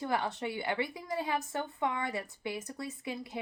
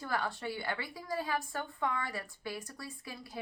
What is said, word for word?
do it. I'll show you everything that I have so far that's basically skincare.